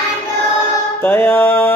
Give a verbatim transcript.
तया